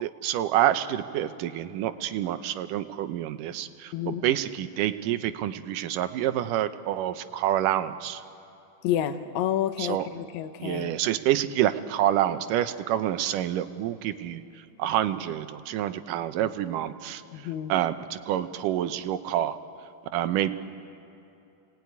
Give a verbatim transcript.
So I actually did a bit of digging, not too much, so don't quote me on this. Mm-hmm. But basically, they give a contribution. So have you ever heard of car allowance? Yeah. Oh, okay, so, okay, okay, okay. Yeah, so it's basically like a car allowance. There's the government is saying, look, we'll give you a hundred or two hundred pounds every month mm-hmm. um, to go towards your car. Uh, maybe